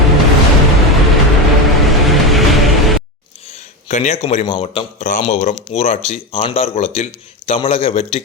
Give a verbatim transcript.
கன்னியாகுமரி மாவட்டம் ராமபுரம் ஊராட்சி ஆண்டார்குளத்தில் தமிழக வெற்றி